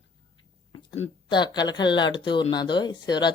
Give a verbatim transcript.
ఎంత కళకళలాడుతూ ఉన్నదో శివరాత్రి